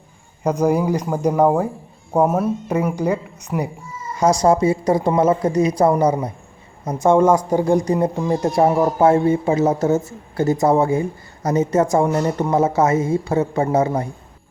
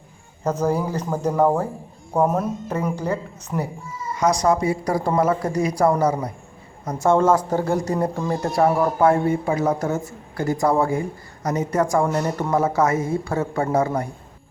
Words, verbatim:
ह्याचं इंग्लिशमध्ये नाव आहे कॉमन ट्रिंकलेट स्नेक. हा साप एकतर तुम्हाला कधीही चावणार नाही आणि चावलाच तर गलतीने तुम्ही त्याच्या अंगावर पाय बी पडला तरच कधी चावा घेईल आणि त्या चावण्याने तुम्हाला काहीही फरक पडणार नाही.